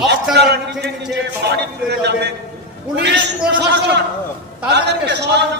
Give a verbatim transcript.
আপনারা নিচে নিচে বাড়ি ফিরে যাবেন। পুলিশ প্রশাসন তাদেরকে সহযোগিতা